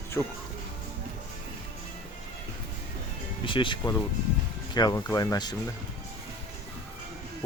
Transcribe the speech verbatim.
Çok bir şey çıkmadı bu Calvin Klein'den şimdi.